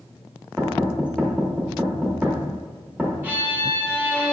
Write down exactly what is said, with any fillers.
(no speech)